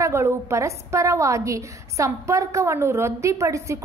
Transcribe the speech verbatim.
ಗಳು ಪರಸ್ಪರವಾಗಿ ಸಂಪರ್ಕವನ್ನು ವೃದ್ಧಿಪಡಿಸಿಕೊಳ್ಳುವ